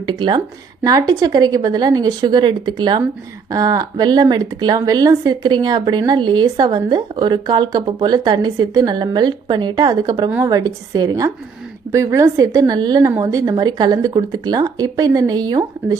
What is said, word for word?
விட்டுக்கலாம். நாட்டு சர்க்கரைக்கு பதிலாக நீங்கள் சுகர் எடுத்துக்கலாம், வெல்லம் எடுத்துக்கலாம். வெல்லம் சேர்க்குறீங்க அப்படின்னா லேசாக வந்து ஒரு கால் கப்பு போல் தண்ணி சேர்த்து நல்லா மெல்ட் பண்ணிவிட்டு அதுக்கப்புறமா வடித்து சேருங்க. இப்போ இவ்வளோ சேர்த்து நல்லா நம்ம வந்து இந்த மாதிரி கலந்து கொடுத்துக்கலாம். இப்போ இந்த நெய்யும் இந்த